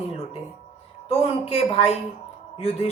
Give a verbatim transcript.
नहीं लौटे। तो उनके भाई युधिष्ठिर